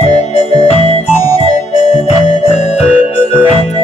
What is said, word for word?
(no speech)